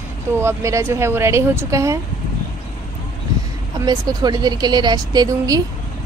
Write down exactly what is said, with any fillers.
तो अब मेरा जो है वो रेडी हो चुका है। अब मैं इसको थोड़ी देर के लिए रेस्ट दे दूँगी।